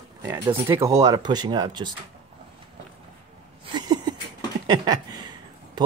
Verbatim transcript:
Yeah, it doesn't take a whole lot of pushing up, just